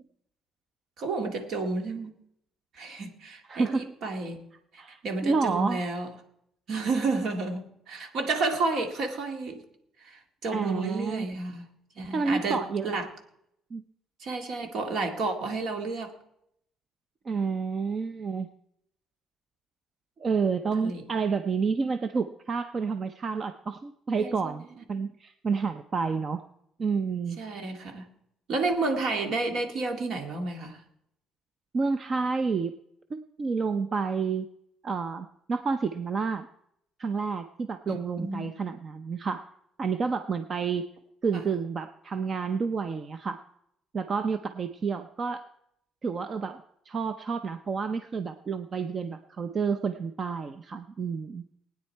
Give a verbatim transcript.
เขาบอกมันจะจมใช่ไหม? ให้รีบไป เดี๋ยวมันจะเหรอ? จมแล้ว มันจะค่อย ๆ ค่อย ๆ จอมลงเรื่อย า ๆ ค่ะ ใช่ อาจจะแต่มันมีเกาะเยอะ หลัก อืม ใช่ ๆ เกาะหลายเกาะให้เราเลือก อา เออ ต้อง ทะเล อะไรแบบนี้นี่ที่มันจะถูกพรากเป็นธรรมชาติ เราอาจจะต้องไปใก่อน ช่ ๆ มัน มันห่างไกลเนาะ อืม ใช่ค่ะ แล้วในเมืองไทยได้ ได้เที่ยวที่ไหนบ้างไหมคะ? เมืองไทย เพิ่งมีลงไป เอ่อ นครศรีธรรมราชครั้งแรกที่แบบลง ลงไกลอืม ขนาดนั้นค่ะ อันนี้ก็แบบเหมือนไปกค่ึ่ะ ง ๆ แบบทำงานด้วย อย่างเงี้ยค่ะ แล้วก็มีโอกาสได้เที่ยว ก็ถือว่า เออ แบบชอบ ชอบนะ เพราะว่าไม่เคยแบบลงไปเยือนแบบ คัลเชอร์ คนทางใต้ค่ะ อืม